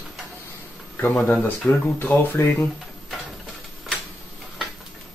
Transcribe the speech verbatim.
Können wir dann das Grillgut drauflegen.